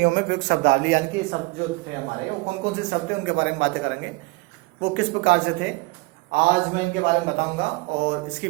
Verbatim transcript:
में प्रयुक्त शब्दावली यानी कि शब्द जो थे हमारे वो कौन कौन से शब्द थे उनके बारे में बातें करेंगे, वो किस प्रकार से थे आज मैं इनके बारे में बताऊंगा और इसकी